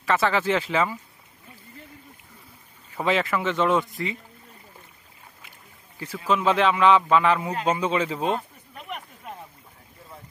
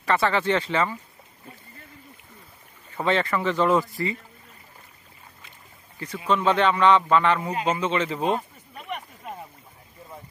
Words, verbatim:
কাছাকাছি আসলাম, সবাই একসঙ্গে জড়ো হচ্ছি। কিছুক্ষণ বাদে আমরা বানার মুখ বন্ধ করে দেব।